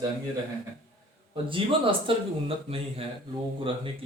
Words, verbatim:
जानिए रहे हैं और जीवन स्तर भी उन्नत नहीं है। लोग रहने की